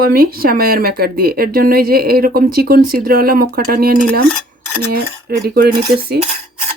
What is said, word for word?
আমি সেমাইয়ের মেকার দিয়ে এর জন্য যে এইরকম চিকন ছিদ্রওয়ালা মক্কাটা নিয়ে নিলাম, নিয়ে রেডি করে নিতেছি।